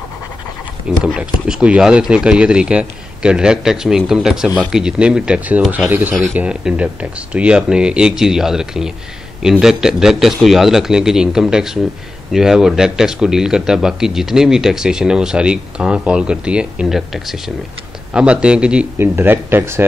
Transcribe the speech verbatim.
Income tax. इसको याद रखने का ये तरीका है कि डायरेक्ट टैक्स में इनकम टैक्स है, बाकी जितने भी टैक्सेस हैं वो सारे के सारे क्या हैं, इनडायरेक्ट टैक्स। तो ये आपने एक चीज़ याद रखनी है, इनडायरेक्ट डायरेक्ट टैक्स को याद रख लें कि इनकम टैक्स जो है वो डायरेक्ट टैक्स को डील करता है, बाकी जितने भी टैक्सेशन है वो सारी कहाँ फॉल करती है, इनडायरेक्ट टैक्सेशन में। अब आते हैं कि जी डायरेक्ट टैक्स है